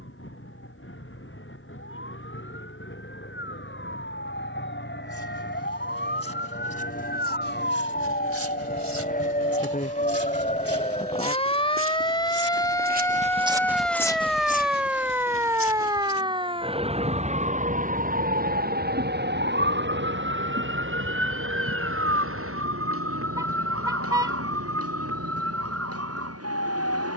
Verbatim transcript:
(no speech)